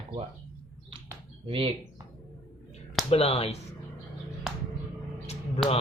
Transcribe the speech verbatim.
Gua Vic Blaze Brown